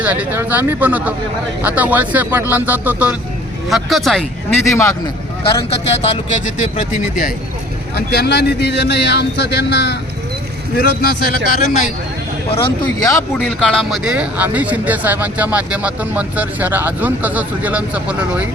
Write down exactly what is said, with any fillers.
झाली त्यावेळेस आम्ही पण होतो. आता वळसे पाटलांचा तो तो हक्कच आहे निधी मागणं, कारण का त्या तालुक्याचे ते प्रतिनिधी आहे आणि त्यांना निधी देणं हे आमचा त्यांना विरोध नसायला कारण नाही. परंतु या पुढील काळामध्ये आम्ही शिंदे साहेबांच्या माध्यमातून मंचर शहर अजून कसं सुजलम सफल होईल